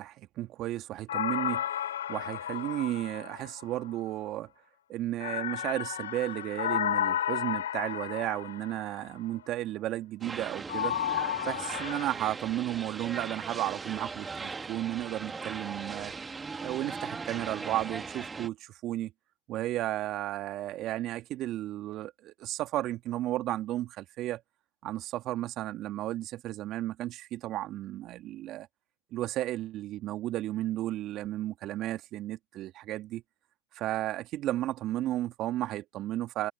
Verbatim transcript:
هيكون كويس وهيطمّني وهيخلّيني أحس برضه إن المشاعر السلبية اللي جاية لي من الحزن بتاع الوداع وإن أنا منتقل لبلد جديدة أو كده، فاحس إن أنا هاطمّنهم وأقول لهم لأ ده أنا هابقى على طول معاكم بالتليفون ونقدر نتكلم آآ ونفتح الكاميرا لبعض وتشوفكم وتشوفوني، وهي يعني أكيد ال السفر يمكن هُم برضه عندهم خلفية عن السفر مثلًا لمّا والدي سافر زمان ما كانش في طبعًا ال الوسائل الموجودة اليومين دول من مكالمات للنت للحاجات دي، فأكيد لمّا أنا أطمّنهم فهُم هيتطمنوا ف